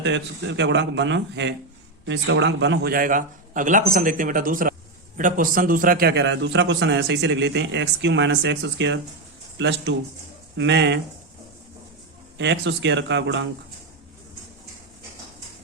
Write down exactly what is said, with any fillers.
तो एक्स का गुणांक वन है, तो इसका गुणांक वन हो जाएगा। अगला क्वेश्चन देखते हैं बेटा दूसरा। बेटा क्वेश्चन दूसरा क्या कह रहा है? दूसरा क्वेश्चन है, सही से लिख लेते हैं, x Q minus x square plus two में एक्स स्क्वायर का गुणांक